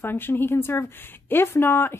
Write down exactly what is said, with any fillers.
function he can serve. If not,